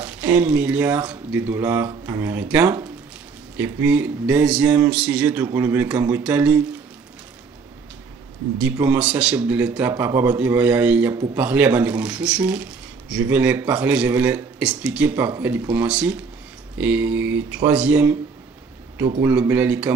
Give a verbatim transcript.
un milliard de dollars américains. Et puis, deuxième sujet de Colombie Italie, diplomatie chef de l'État par rapport à pour parler à Bandi Chouchou. Je vais les parler, je vais les expliquer par rapport à la diplomatie. Et troisième, Toko Lobelali